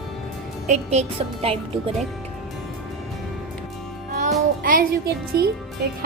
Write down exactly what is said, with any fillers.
It takes some time to connect. Now as you can see, it